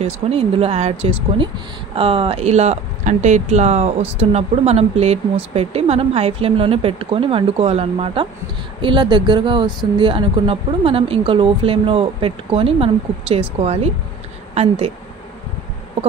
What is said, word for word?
చేసుకొని ఇందులో యాడ్ చేసుకొని ఇలా అంటే ఇట్లా వస్తున్నప్పుడు మనం ప్లేట్ మూసి పెట్టి మనం హై ఫ్లేమ్లోనే పెట్టుకొని వండుకోవాలన్నమాట. ఇలా దగ్గరగా వస్తుంది అనుకున్నప్పుడు మనం ఇంకా లో ఫ్లేమ్లో పెట్టుకొని మనం కుక్ చేసుకోవాలి అంతే. ఒక